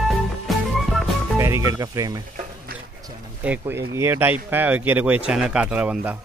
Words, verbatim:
Barricade का frame है। एक एक ये टाइप का है और एक ये चैनल काट रहा बंदा।